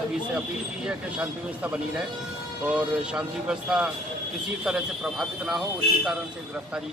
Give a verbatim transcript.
सभी से अपील की है कि शांति व्यवस्था बनी रहे और शांति व्यवस्था किसी तरह से प्रभावित ना हो, उसी कारण से गिरफ्तारी